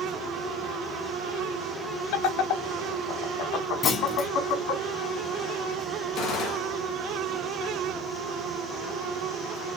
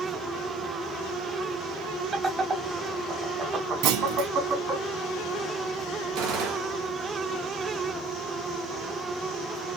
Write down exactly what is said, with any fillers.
(no speech)